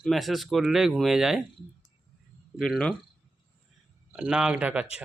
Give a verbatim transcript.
Message করলে ঘুমিয়ে যায় বিল্লো, নাক ডাকাচ্ছে।